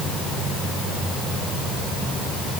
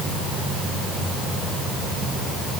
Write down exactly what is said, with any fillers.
(no speech)